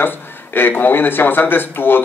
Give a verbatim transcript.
Eh, como bien decíamos antes, tuvo